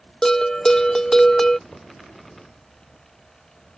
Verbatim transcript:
(no speech)